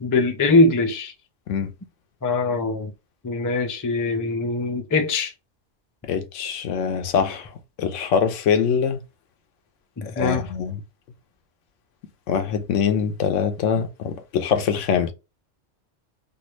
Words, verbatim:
بالانجلش. مم. اه ماشي. اتش. اتش، آه صح. الحرف ال آه اه واحد اتنين تلاتة أربعة. الحرف الخامس.